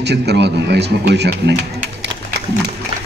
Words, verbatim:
निश्चित करवा दूंगा, इसमें कोई शक नहीं।